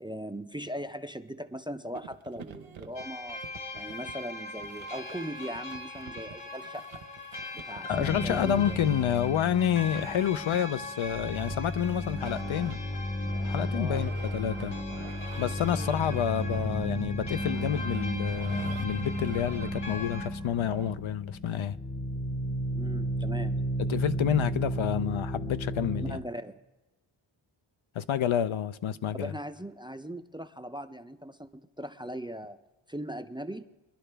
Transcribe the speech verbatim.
آه، مفيش اي حاجه شدتك مثلا، سواء حتى لو دراما يعني مثلا زي، او كوميدي يا عم مثلا زي اشغال شقه بتاع اشغال شقة ده اسماعيل ممكن آه، هو يعني حلو شوية، بس آه، يعني سمعت منه مثلا حلقتين، حلقتين باين اه ولا ثلاثة. بس أنا الصراحة ب... ب... يعني بتقفل جامد من ال... من البت اللي هي اللي كانت موجودة، مش عارف اسمها مي عمر باين ولا اسمها ايه. امم تمام. اتقفلت منها كده فما حبيتش أكمل اسمها يعني. جلال. اسمها جلال، اه اسمها اسمها طب احنا جلال. عايزين عايزين نقترح على بعض، يعني انت مثلا تقترح عليا فيلم اجنبي